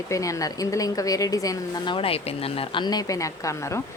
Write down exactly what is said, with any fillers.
అయిపోయినాయి అన్నారు. ఇందులో ఇంకా వేరే డిజైన్ ఉందన్న కూడా అయిపోయింది అన్నారు. అన్నీ అయిపోయినాయి అక్క అన్నారు.